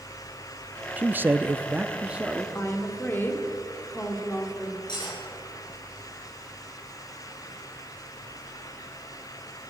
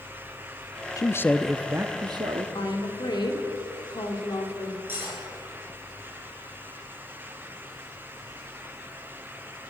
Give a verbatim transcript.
She said if that was so, I am afraid, holding off the